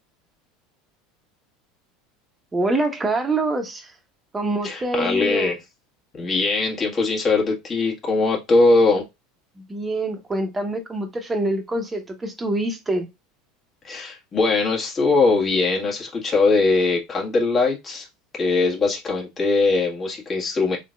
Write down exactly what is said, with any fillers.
Hola Carlos, ¿cómo te ha ido? Ale, bien, tiempo sin saber de ti, ¿cómo va todo? Bien, cuéntame cómo te fue en el concierto que estuviste. Bueno, estuvo bien, ¿has escuchado de Candlelights? Que es básicamente música instrumental.